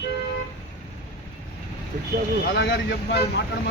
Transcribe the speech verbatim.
అలాగే చెప్పాలి మాట్లాడమని